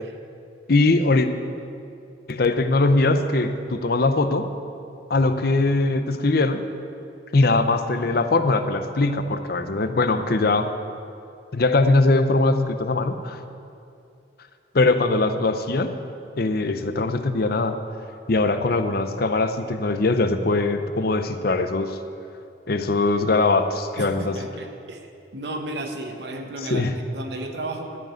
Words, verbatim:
Y ahorita hay tecnologías que tú tomas la foto a lo que te escribieron y nada más te lee la fórmula, te la explica, porque a veces, bueno, aunque ya, ya casi no se ven fórmulas escritas a mano, pero cuando las lo hacían, eh, esa letra no se entendía nada. Y ahora con algunas cámaras y tecnologías ya se puede como descifrar esos, esos garabatos que a veces así. No, mira, sí, por ejemplo, en el Sí. área que- donde yo trabajo,